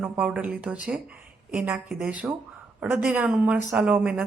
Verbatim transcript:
નો powder લીધો છે એ નાખી દઈશું. અડદીનો મસાલો અમે